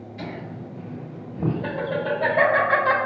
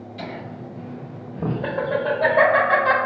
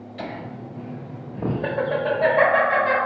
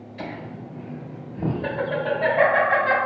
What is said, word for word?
(no speech)